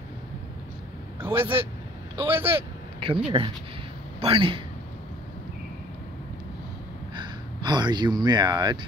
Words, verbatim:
Who is it? Who is it? Come here. Barney. Are you mad?